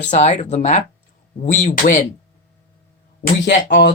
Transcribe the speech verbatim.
side of the map, we win. We get all